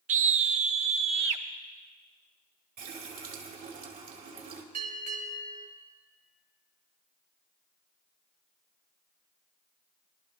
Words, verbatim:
(no speech)